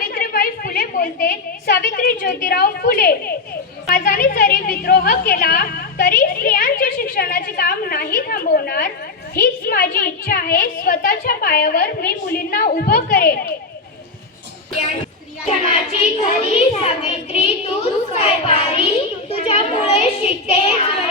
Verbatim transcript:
सावित्रीबाई फुले बोलते, सावित्री ज्योतिराव फुले. आजाने जरी विद्रोह केला तरी स्त्रियांच्या शिक्षणाचे काम नाही थांबवणार. हीच माझी इच्छा आहे. स्वतःच्या पायावर मी मुलींना उभं करेन. क्षणाची खरी सावित्री तूच काय वारी, तुझ्यामुळे शिकते